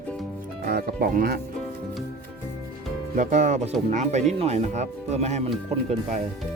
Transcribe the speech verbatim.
กระป๋องนะฮะแล้วก็ผสมน้ำไปนิดหน่อยนะครับเพื่อไม่ให้มันข้นเกินไป